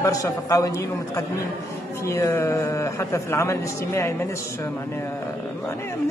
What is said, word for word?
برشا في قوانين ومتقدمين في حتى في العمل الاجتماعي، ماناش معناها معناها